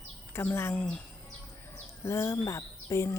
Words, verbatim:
กำลังเริ่มแบบเป็น